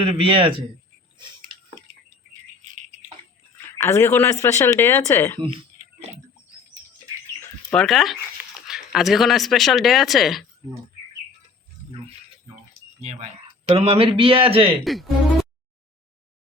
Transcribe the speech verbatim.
বিয়ে আছে আজকে কোনো স্পেশাল ডে আছে পরকা আজকে কোনো স্পেশাল ডে আছে তোর মামির বিয়ে আছে